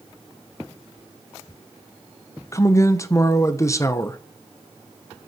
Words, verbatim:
Come again tomorrow at this hour.